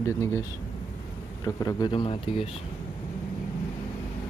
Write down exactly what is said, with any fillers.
Update nih guys, kura-kura gue tuh mati guys.